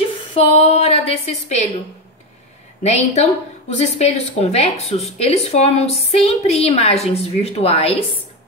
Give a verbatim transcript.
de fora desse espelho, né? Então, os espelhos convexos, eles formam sempre imagens virtuais,